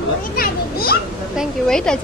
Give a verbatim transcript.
Thank you. Wait,